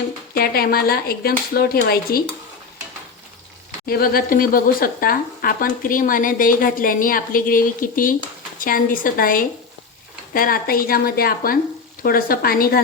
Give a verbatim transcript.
त्या टायमाला एकदम स्लो ठेवायची। हे बघा तुम्ही बघू शकता आपण क्रीम आणि दही घातल्याने आपली ग्रेव्ही किती छान दिसत आहे। तर आता याच्यामध्ये आपण थोडंसं पाणी घाल